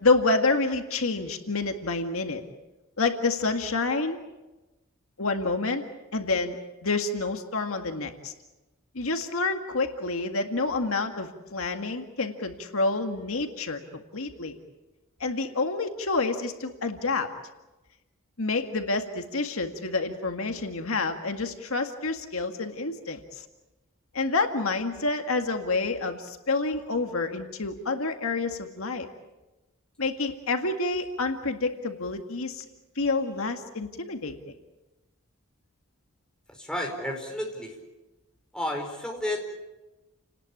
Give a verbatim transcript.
The weather really changed minute by minute. Like the sunshine one moment, and then there's snowstorm on the next. You just learn quickly that no amount of planning can control nature completely. And the only choice is to adapt. Make the best decisions with the information you have and just trust your skills and instincts. And that mindset has a way of spilling over into other areas of life, making everyday unpredictabilities feel less intimidating. That's right, absolutely. I felt it